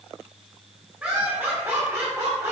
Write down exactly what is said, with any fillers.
(no speech)